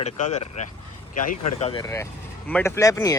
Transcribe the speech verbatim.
खड़का कर रहा है, क्या ही खड़का कर रहा है। मड फ्लैप नहीं है